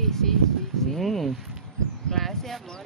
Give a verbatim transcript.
Sí, sí, sí. sí. Mm. Gracias, amor.